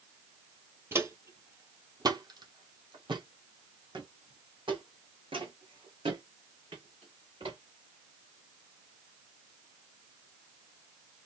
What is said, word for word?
(no speech)